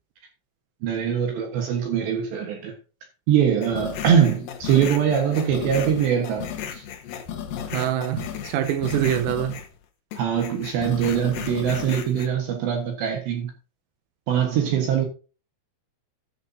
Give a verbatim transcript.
नरेन और रसल तो मेरे भी फेवरेट है। ये अ, सूर्य कुमार यादव तो केकेआर का प्लेयर था। हाँ, स्टार्टिंग में उसी से खेलता था। हाँ, शायद दो हज़ार तेरह से लेकर दो हज़ार सत्रह तक आई थिंक पाँच से छह साल